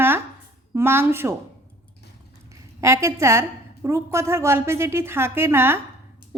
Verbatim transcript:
মাংস। একের চার রূপকথার গল্পে যেটি থাকে না